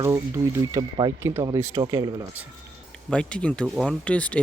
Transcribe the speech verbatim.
আরও দুই দুইটা বাইক কিন্তু আমাদের স্টকে অ্যাভেলেবেল আছে। বাইকটি কিন্তু অন টেস্ট